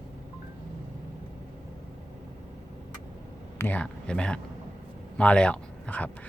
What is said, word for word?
นี่ฮะเห็นไหมฮะมาแล้วนะครับ